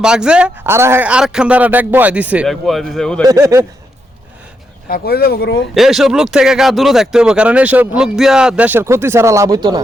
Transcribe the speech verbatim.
বাগজে আর আর খান্দারা day বয় দিছে day বয় দিছে ও দেখি কই যাব করব এই সব লোক থেকে গা দূরে থাকতে হবে কারণ এই সব লোক দিয়া দেশের ক্ষতি ছাড়া লাভ হইতো না